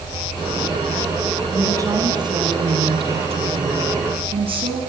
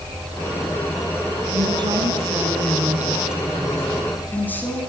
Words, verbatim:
You're trying to tell me you're not accepting me, and so